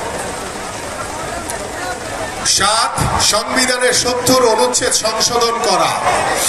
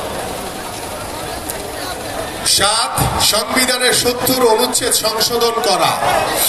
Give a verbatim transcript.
সাত, সংবিধানের সত্তর অনুচ্ছেদ সংশোধন করা।